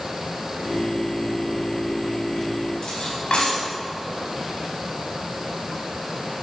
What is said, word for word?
(no speech)